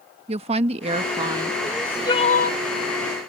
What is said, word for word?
You'll find the air fine. Stop!